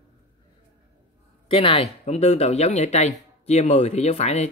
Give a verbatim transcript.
Cái này cũng tương tự giống như ở trên, chia mười thì dấu phải này